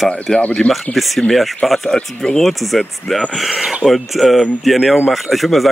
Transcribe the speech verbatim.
Zeit, ja, aber die macht ein bisschen mehr Spaß, als im Büro zu sitzen, ja. Und ähm, die Ernährung macht, ich würde mal sagen,